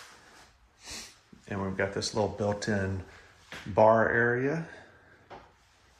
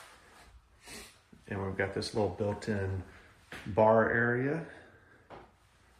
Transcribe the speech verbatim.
And we've got this little built-in bar area.